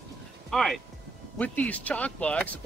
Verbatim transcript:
All right, with these chalk blocks,